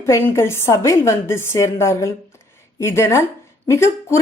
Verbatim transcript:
பெண்கள் சபையில் வந்து சேர்ந்தார்கள். இதனால் மிக